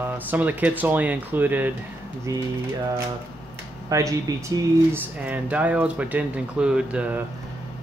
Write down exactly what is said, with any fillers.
Uh, some of the kits only included the uh, I G B Ts and diodes, but didn't include the